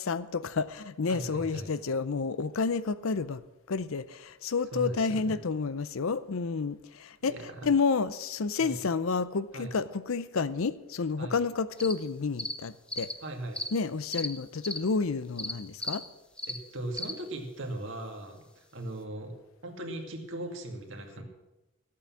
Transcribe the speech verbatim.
さんとかね、はいはいはい。そういう人たちはもうお金かかるばっかりで、相当そうですよね。大変だと思いますよ。うん。え、いやでも、その誠司さんは国技館、はい国技館に、そのはい他の格闘技見に行ったって、はいはい。ね、おっしゃるの、例えばどういうのなんですか？えっと、その時行ったのは、あの、本当にキックボクシングみたいな感